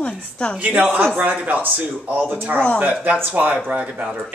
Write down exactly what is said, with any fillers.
and stuff. You know, I brag about Sue all the time. But that's why I brag about her.